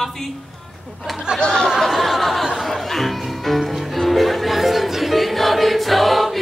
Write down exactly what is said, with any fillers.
Coffee?